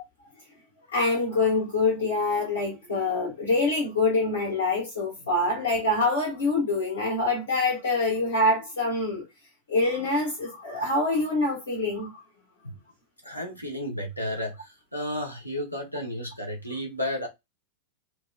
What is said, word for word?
I'm going good, yeah, like uh, really good in my life so far. Like, uh, how are you doing? I heard that uh, you had some illness. How are you now feeling? I'm feeling better. Uh, you got the news correctly, but